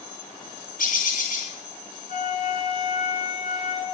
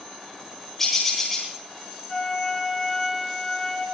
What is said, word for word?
(no speech)